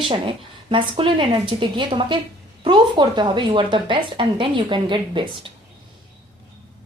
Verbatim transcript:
Masculine এনার্জিতে গিয়ে তোমাকে prove করতে হবে you are the best and then you can get best.